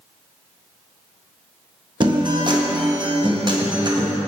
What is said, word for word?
(no speech)